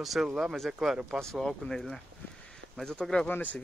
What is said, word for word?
o celular, mas é claro, eu passo álcool nele, né? Mas eu tô gravando esse vídeo.